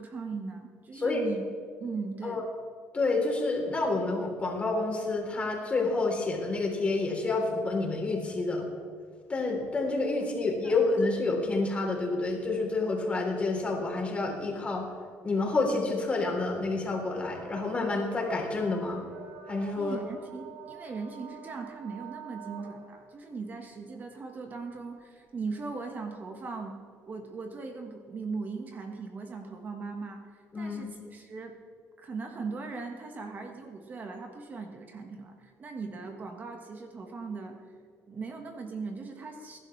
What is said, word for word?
创意呢？就所以，是你嗯，对。哦，对，就是那我们广告公司，它最后写的那个贴也是要符合你们预期的，但但这个预期也也有可能是有偏差的，对不对？就是最后出来的这个效果还是要依靠你们后期去测量的那个效果来，然后慢慢再改正的吗？还是说，因为人群，因为人群是这样，它没有那么精准的。就是你在实际的操作当中，你说我想投放，我我做一个母母婴产品，我想投放妈妈，但是嗯，其实可能很多人他小孩已经五岁了，他不需要你这个产品了，那你的广告其实投放的没有那么精准，就是他